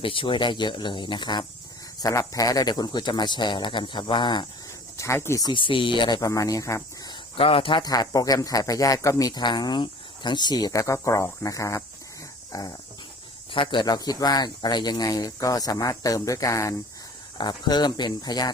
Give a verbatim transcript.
ไปช่วยได้เยอะเลยนะครับสำหรับแพ้แล้วเดี๋ยวคุณครูจะมาแชร์แล้วกันครับว่าใช้กี่ซีซีอะไรประมาณนี้ครับก็ถ้าถ่ายโปรแกรมถ่ายพยาธิก็มีทั้งทั้งฉีดแล้วก็กรอกนะครับถ้าเกิดเราคิดว่าอะไรยังไงก็สามารถเติมด้วยการเพิ่มเป็นพยาธิ